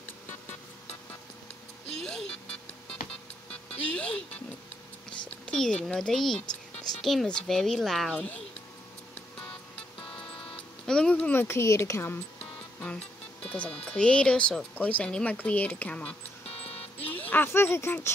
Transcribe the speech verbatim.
Please ignore the eat. This game is very loud. Now let me put my creator cam on because I'm a creator, so of course I need my creator cam on. I think I can't